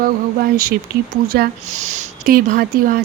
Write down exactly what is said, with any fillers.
भगवान शिव की पूजा की भांति वहाँ